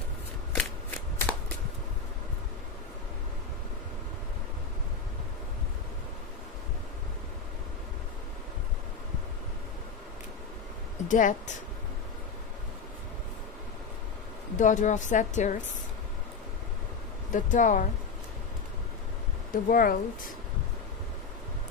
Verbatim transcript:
Death, Daughter of Scepters, the Tower, the World,